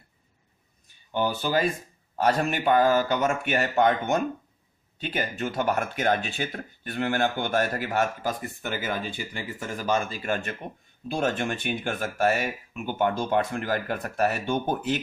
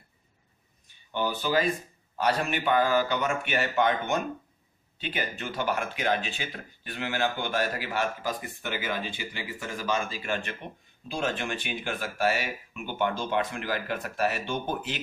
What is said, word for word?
so guys आज हमने cover up किया है पार्ट वन, ठीक है, जो था भारत के राज्य क्षेत्र, जिसमें मैंने आपको बताया था कि भारत के पास किस तरह के राज्य क्षेत्र हैं, किस तरह से भारत एक राज्य को दो राज्यों में चेंज कर सकता है, उनको पार्ट दो पार्ट्स में डिवाइड कर सकता है, दो को एक